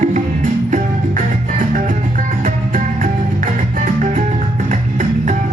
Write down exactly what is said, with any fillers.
(no speech)